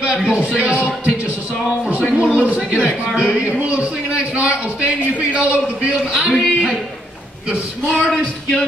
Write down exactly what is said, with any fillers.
You gonna sing us, teach us a song or sing one with us to get us fired up? We're a little singing action. All right, well, stand to your feet all over the building. I need the smartest young